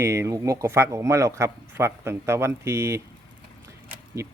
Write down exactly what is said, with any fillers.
ลูกนกก็ฟักออกมาแล้วครับฟักตั้งแต่วันที่